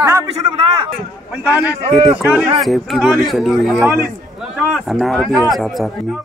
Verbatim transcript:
ये देखो सेब की गोली चली हुई है, अनार भी है साथ साथ में।